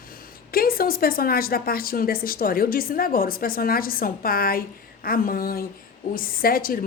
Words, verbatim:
Quem são os personagens da parte um dessa história? Eu disse ainda agora, os personagens são o pai, a mãe, os sete irmãos,